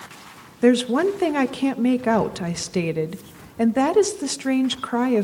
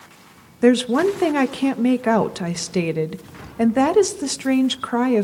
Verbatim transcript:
"There's one thing I can't make out," I stated, "and that is the strange cry of